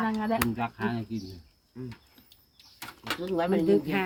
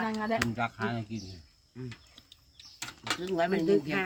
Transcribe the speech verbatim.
นั่งก็ได้กินจักหากินซึ่งไว้มันดึก